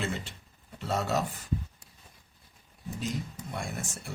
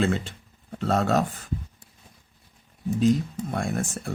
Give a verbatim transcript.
limit log of d minus L